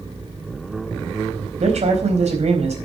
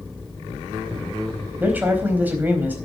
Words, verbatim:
Their trifling disagreements